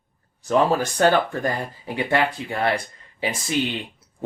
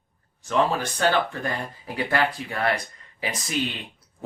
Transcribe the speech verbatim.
So I'm going to set up for that and get back to you guys and see